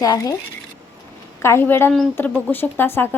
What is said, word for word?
आहे. काही वेळानंतर बघू शकता साखर